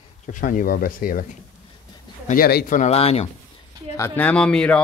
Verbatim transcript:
Csak Sanyival beszélek. Na gyere, itt van a lányom. Hát nem Amira.